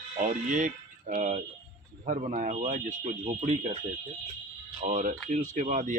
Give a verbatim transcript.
और ये घर बनाया हुआ है जिसको झोपड़ी कहते थे। और फिर उसके बाद